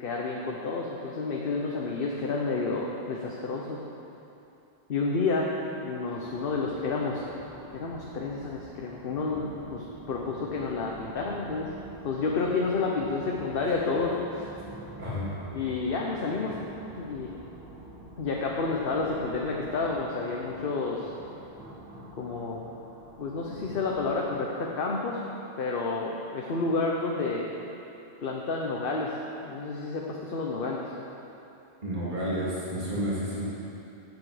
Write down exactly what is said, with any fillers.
quedar bien con todos. Entonces me hice de unos amiguillos que eran medio desastrosos. Y un día, nos, uno de los que éramos, éramos tres, ¿sabes? Creo, uno nos propuso que nos la pintáramos. Pues yo creo que no se la pintó en secundaria todos. Y ya nos salimos. Y, y acá por donde estaba la secundaria en la que estábamos, había muchos, como, pues no sé si sea la palabra correcta, campos, pero es un lugar donde plantan nogales. No sé si sepas qué son los nogales. Nogales, me suena así.